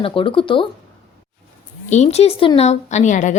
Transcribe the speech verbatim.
తన కొడుకుతో ఏం చేస్తున్నావు అని అడగ